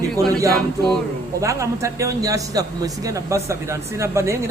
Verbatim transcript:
mikono gya mutoro obanga mutaddeyo nnyasira ku mwe sigenda basabira nsina bba naye